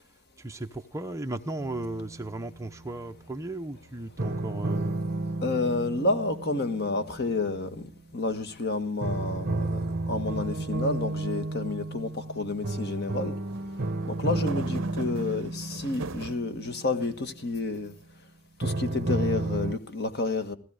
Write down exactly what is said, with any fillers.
Tu sais pourquoi? Et maintenant, euh, c'est vraiment ton choix premier ou tu t'es encore... euh, Euh, là, quand même, après, euh, là, je suis à, ma, à mon année finale, donc j'ai terminé tout mon parcours de médecine générale. Donc là, je me dis que si je, je savais tout ce qui est, tout ce qui était derrière euh, le- la carrière